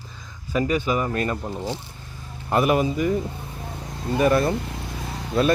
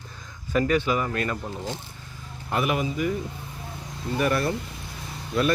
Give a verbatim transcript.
சண்டேஸில் தான் மெயினாக பண்ணுவோம். அதில் வந்து இந்த ரகம் வெள்ளை